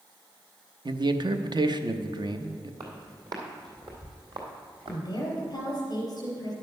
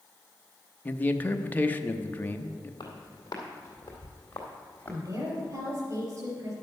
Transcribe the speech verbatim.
In the interpretation of the dream, And there the palace gates to